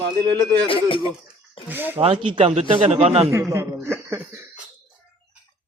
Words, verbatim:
Nanti lele tuh ya tuh dulu. Soalnya kita untuk kan kan nanti.